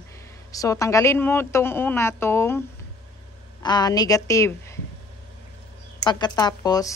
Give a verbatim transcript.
So, tanggalin mo tong una, tong uh, negative. Pagkatapos,